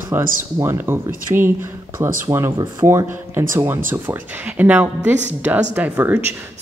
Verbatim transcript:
plus one over three plus one over four, and so on and so forth. And now this does diverge.